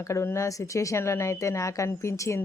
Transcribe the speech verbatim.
అక్కడ ఉన్న సిచ్యుయేషన్లోనైతే నాకు అనిపించింది